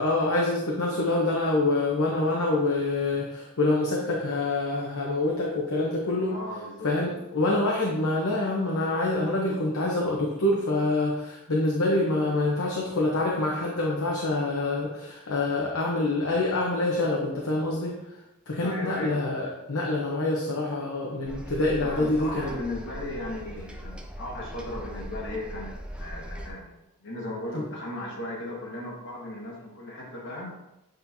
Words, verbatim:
آه، عايز يثبت نَفْسه اللي هو ده أنا و وأنا وأنا و ولو مسكتك ه هاموّتك والكلام ده كُلّه فاهم، وأنا واحد ما لا يا عم أنا عاي أنا راجل كنت عايز أبقى دكتور، فبالنسبة لي ما ما ينفعش أدخل أتعارك مع حد، ما ينفعش آآ أعمل أي أعمل أي شغب أنت فاهم قصدي؟ فكانت نقلة نقلة نوعية الصراحة من ابتدائي لإعدادي دي بصراحة كان بالنسبة لي يعني أوحش فترة بالنسبة لي هي كانت آآ إعدادي، لإن زي ما باقول لك إمم. دخلنا عشوائي كده كلّنا في بعض من الناس من كل حتّة فاهم؟